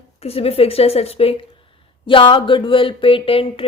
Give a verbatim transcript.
किसी भी fixed assets पे, या गुडविल, पेटेंट,